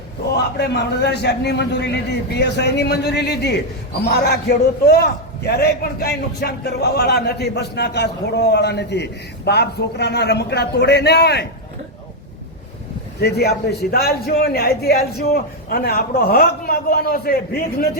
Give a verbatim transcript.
તો આપણે મામલતદાર સાહેબની મંજૂરી લીધી, પીએસઆઈની મંજૂરી લીધી. અમારા ખેડૂતો ક્યારેય પણ કાંઈ નુકસાન કરવા વાળા નથી, બસના કાચ ફોડવા વાળા નથી, બાપ છોકરાના રમકડા તોડે નહીં. તેથી આપણે સીધા હાલશું, ન્યાયથી હાલશું અને આપણો હક માગવાનો છે, ભીખ નથી.